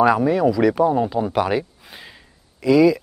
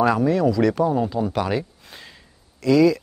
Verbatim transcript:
Dans l'armée, on ne voulait pas en entendre parler. Et